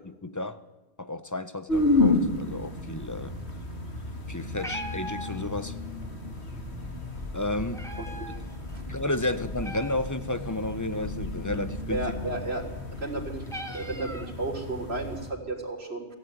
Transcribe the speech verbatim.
gut da. Habe auch zweiundzwanziger gekauft, also auch viel, äh, viel Fetch, Ajax und sowas. Ähm, gerade sehr interessant. Ränder auf jeden Fall, kann man auch hinweisen, relativ günstig. Ja, ja, ja. Ränder bin ich, Ränder bin ich auch schon rein. Das hat jetzt auch schon